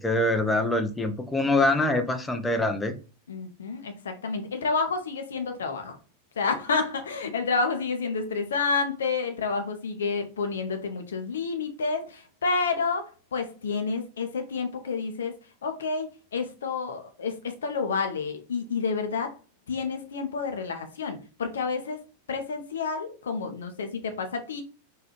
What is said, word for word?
Que de verdad lo el tiempo que uno gana es bastante grande. Ujú, exactamente. El trabajo sigue siendo trabajo. O sea, el trabajo sigue siendo estresante, el trabajo sigue poniéndote muchos límites, pero pues tienes ese tiempo que dices, ok, esto, es, esto lo vale y, y de verdad tienes tiempo de relajación, porque a veces presencial, como no sé si te pasa a ti,